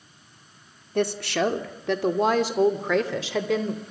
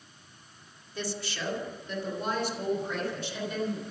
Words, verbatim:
This showed that the wise old crayfish had been